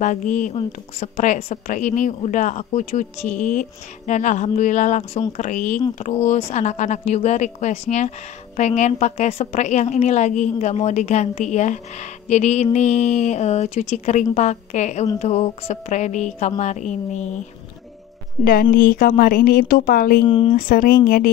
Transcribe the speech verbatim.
bagi untuk spray spray ini udah aku cuci dan alhamdulillah langsung kering. Terus anak-anak juga requestnya pengen pakai spray yang ini lagi, nggak mau diganti ya. Jadi ini uh, cuci kering pakai untuk spray di kamar ini. Dan di kamar ini itu paling sering ya di